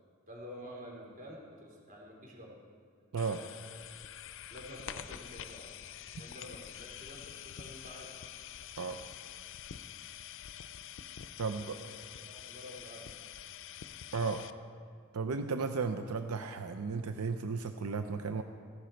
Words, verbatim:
ده اللي هو معنى المكان يعني مفيش ضغط. اه لازم تحط كده اه طب اه طب انت مثلا بترجح ان انت تعين فلوسك كلها في مكان واحد